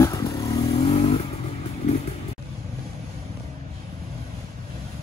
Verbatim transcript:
(no speech)